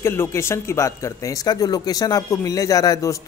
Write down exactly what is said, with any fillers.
के लोकेशन की बात करते हैं। इसका जो लोकेशन आपको मिलने जा रहा है दोस्तों